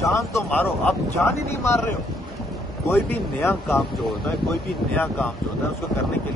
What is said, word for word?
जान तो मारो, आप जान ही नहीं मार रहे हो। कोई भी नया काम जो होता है, कोई भी नया काम जो होता है उसको करने के लिए